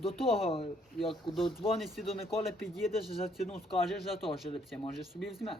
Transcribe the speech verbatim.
До того, як додзвонишся до Миколи, під'їдеш, за ціну скажеш, за того жеребця, може собі візьме.